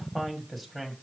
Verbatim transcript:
Find the string.